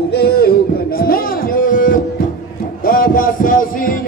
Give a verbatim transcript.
Deus, sozinho.